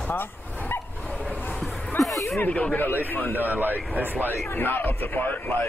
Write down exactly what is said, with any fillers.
Huh? You need to go get her lace front done. Like, it's like not up to part. Like.